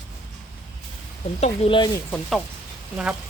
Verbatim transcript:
ฝนตกอยู่เลยนี่ฝนตกนะครับ